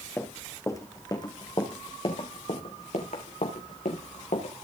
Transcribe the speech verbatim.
(no speech)